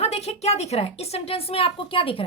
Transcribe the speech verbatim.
देखिए क्या दिख रहा है, इस सेंटेंस में आपको क्या दिख रहा